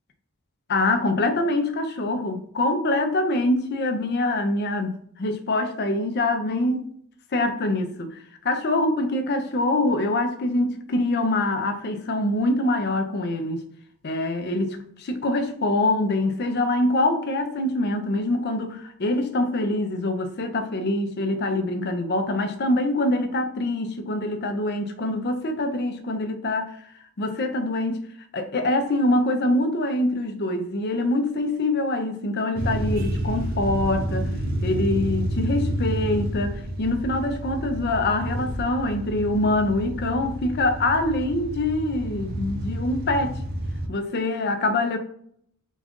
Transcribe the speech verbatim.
Ah, completamente cachorro. Completamente. A minha, a minha resposta aí já vem certa nisso. Cachorro, porque cachorro, eu acho que a gente cria uma afeição muito maior com eles. É, eles te correspondem, seja lá em qualquer sentimento, mesmo quando eles estão felizes ou você está feliz, ele está ali brincando em volta, mas também quando ele está triste, quando ele está doente, quando você está triste, quando ele está, você está doente. É, é assim, uma coisa mútua entre os dois, e ele é muito sensível a isso, então ele tá ali, ele te conforta, ele te respeita, e no final das contas a, a relação entre humano e cão fica além de, de um pet. Você acaba